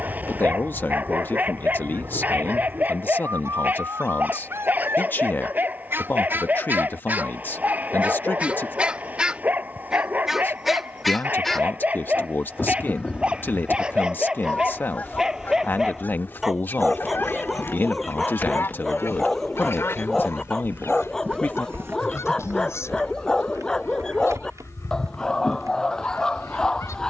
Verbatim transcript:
They're also imported from Italy, Spain, and the southern part of France. Each year, the bark of a tree divides and distributes its... The outer part gives towards the skin, till it becomes skin itself, and at length falls off. The inner part is added to the wood. From the account in the Bible, we find...